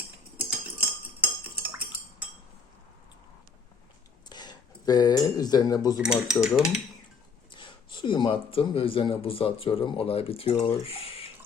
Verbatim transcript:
Ve üzerine buzumu atıyorum. Suyumu attım ve üzerine buz atıyorum. Olay bitiyor.